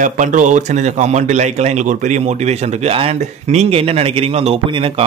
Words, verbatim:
பண்ணுற ஒவ்வொரு சின்ன கமெண்ட் லைக்கெல்லாம் எங்களுக்கு ஒரு பெரிய மோட்டிவேஷன் இருக்குது. அண்ட் நீங்கள் என்ன நினைக்கிறீங்களோ அந்த ஒப்பீனியனை